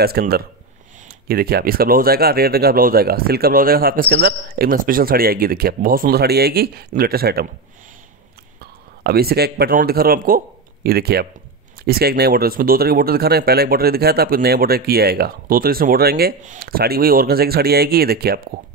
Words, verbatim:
इसके अंदर, ये देखिए आप, इसका ब्लाउज आएगा, रेड रंग का ब्लाउज आएगा, सिल्क का ब्लाउज आएगा साथ में इसके अंदर, एकदम स्पेशल साड़ी आएगी। देखिए आप, बहुत सुंदर साड़ी आएगी, लेटेस्ट आइटम। अब इसी का एक पैटर्न और दिखा रहा हूँ आपको, ये देखिए आप, इसका एक नया बॉर्डर, इसमें दो तरह के बॉर्डर दिखा रहे हैं। पहला एक बॉर्डर दिखाया था, आपको नया बॉर्डर किया आएगा, दो तरह इसमें बॉर्डर आएंगे। साड़ी वही ऑर्गेन्जा की साड़ी आएगी, ये देखिए आपको